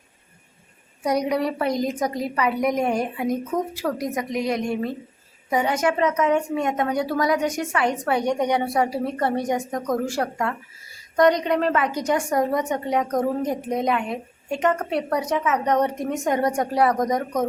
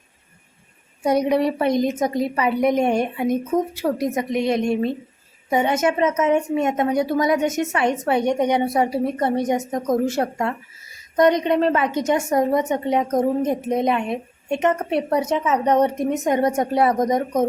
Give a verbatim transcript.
तर इकडे मी पहिली चकली पाडलेली आहे आणि खूप छोटी चकली केली आहे मी। तर अशा प्रकारेच मी आता म्हणजे तुम्हाला जशी साईज पाहिजे त्याच्यानुसार तुम्ही कमी जास्त करू शकता। तर इकडे मी बाकीच्या सर्व चकल्या करून घेतलेल्या आहेत। एका पेपरच्या कागदावरती मी सर्व चकल्या अगोदर करून